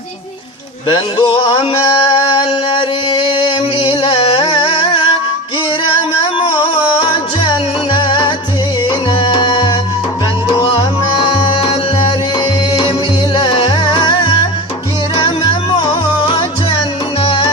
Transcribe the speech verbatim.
Ben bu amellerim ile giremem o cennetine. Ben bu amellerim ile giremem o